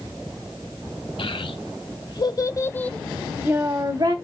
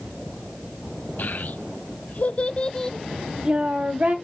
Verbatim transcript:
Your breakfast